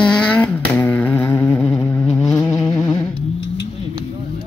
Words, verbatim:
(no speech)